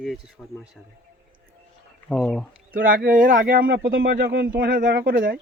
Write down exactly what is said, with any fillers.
দিয়েছে সৎ মার সাথে। ও তোর আগে এর আগে আমরা প্রথমবার যখন তোমার সাথে দেখা করে যাই